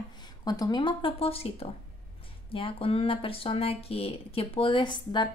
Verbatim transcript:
con tus mismos propósitos, ya con una persona que, que puedes dar